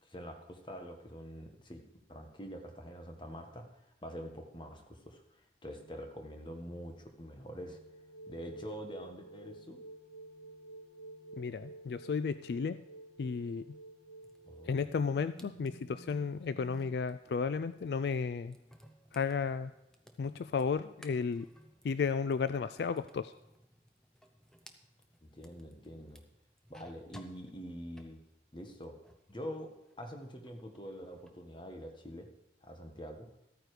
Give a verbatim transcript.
Entonces en la costa lo que son, sí, Barranquilla, Cartagena, Santa Marta, va a ser un poco más costoso. Entonces te recomiendo mucho mejores. De hecho, ¿de dónde eres tú? Mira, yo soy de Chile y oh. en estos momentos mi situación económica probablemente no me haga mucho favor el ir a un lugar demasiado costoso. Entiendo, entiendo. Vale, y, y listo. Yo hace mucho tiempo tuve la oportunidad de ir a Chile, a Santiago.